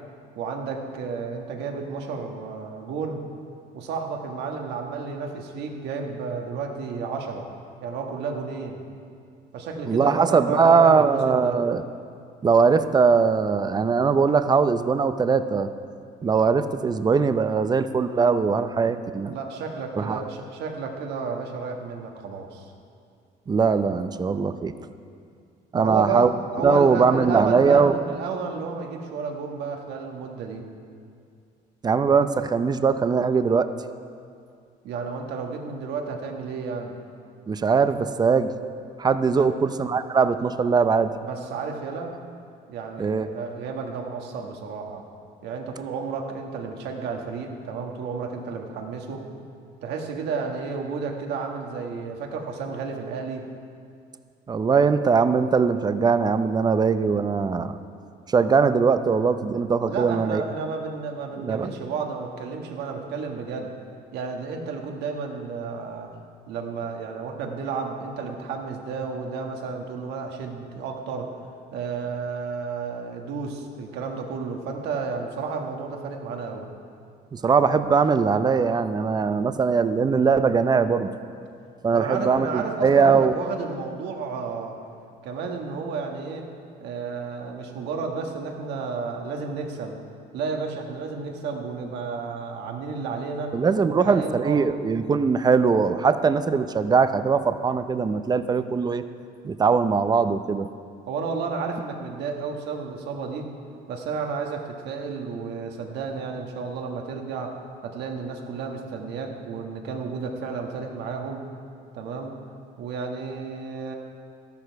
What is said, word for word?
وعندك انت جايب اتناشر جون، وصاحبك المعلم اللي عمال ينافس فيك جايب دلوقتي عشرة، يعني هو كلها جونين، فشكل كده والله حسب الموضوع هيبقى بقى موسم حلو. لو عرفت. يعني انا بقول لك هقعد اسبوعين او ثلاثه، لو عرفت في اسبوعين يبقى زي الفل قوي وعارف حياتي يعني. لا شكلك كده، الحق. ش- شكلك كده يا باشا رايح منك خلاص. لا لا ان شاء الله خير. هو انا هحاول بقى كده هو ال- وبعمل اللي الأول عليا بقى و... الأول اللي هو ما يجيبش ولا جون بقى خلال المدة دي. يا عم بقى ما تسخنيش بقى، تخليني اجي دلوقتي. يعني وأنت لو جيت من دلوقتي هتعمل إيه يعني؟ مش عارف بس هاجي. حد يزق ما الكرسي معايا نلعب اتناشر لاعب عادي. بس عارف يلا، يعني ايه. غيابك ده مؤثر بصراحة. يعني أنت طول عمرك أنت اللي بتشجع الفريق، تمام، طول عمرك أنت اللي بتحمسه. تحس كده يعني إيه وجودك كده عامل زي فاكر حسام غالي في الأهلي. والله انت يا عم، انت اللي مشجعني يا عم ان انا باجي، وانا مشجعني دلوقتي والله، بتديني طاقه كده لا ان انا احنا ايه. احنا ما بن ما لا لا. بنجاملش بعض او ما بنتكلمش بقى، انا بتكلم بجد. يعني ده انت اللي كنت دايما آه، لما يعني واحنا بنلعب انت اللي بتحمس ده وده، مثلا تقول له لا شد اكتر، آه، دوس الكلام ده كله. فانت يعني بصراحة الموضوع ده فارق معانا قوي. بصراحه بحب اعمل اللي عليا، يعني انا مثلا يعني لان اللعبه جماعي برضه، فانا وانا بحب عارف اعمل وانا اللي عارف اصلا عليا انك و... واخد الموضوع آه، كمان ان هو يعني ايه، آه، مش مجرد بس ان احنا لازم نكسب. لا يا باشا احنا لازم نكسب ونبقى عاملين اللي علينا. لازم روح بحيث الفريق اه يكون حلو، حتى الناس اللي بتشجعك هتبقى فرحانه كده لما تلاقي الفريق كله ايه بيتعاون مع بعض وكده. هو انا والله انا عارف انك متضايق قوي بسبب الاصابه دي، بس انا انا عايزك تتفائل وصدقني، يعني ان شاء الله لما ترجع هتلاقي ان الناس كلها مستنياك وان كان وجودك فعلا فارق معاهم، تمام. ويعني